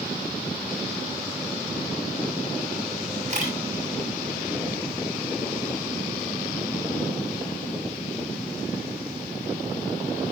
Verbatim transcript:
(no speech)